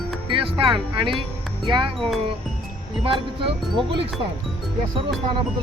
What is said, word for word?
ते स्थान आणि या इमारतीचं भौगोलिक स्थान या सर्व स्थानाबद्दल